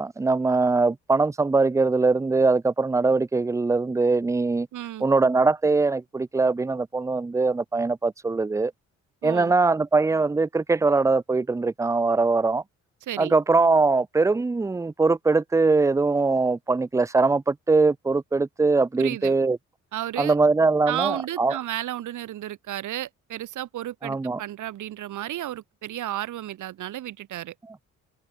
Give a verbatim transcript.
நம்ம பணம் சம்பாரிக்கிறதுலருந்து, அதுக்கப்புறம் நடவடிக்கைகள்லருந்து, "நீ ம். உன்னோட நடத்தையே எனக்கு பிடிக்கல" அப்படின்னு அந்த பொண்ணு வந்து அந்த பையன பார்த்து சொல்லுது. ஓ! என்னன்னா, அந்த பையன் வந்து கிரிக்கெட் விளையாட போயிட்டு இருந்திருக்கான் வார வாரம். சரி. அதுக்கப்புறம் பெரும் பொறுப்பெடுத்து எதுவும் பண்ணிக்கல. சிரமப்பட்டு பொறுப்பெடுத்து புரியுது. அப்படின்ட்டு அவரு அந்த மாதிரிலாம் இல்லாம தான் உண்டு, அ தான் வேல உண்டுன்னு இருந்திருக்காரு. பெருசா பொறுப்பெடுத்து ஆமா. பண்றேன் அப்படின்ற மாரி அவருக்கு பெரிய ஆர்வம் இல்லாதனால விட்டுட்டாரு.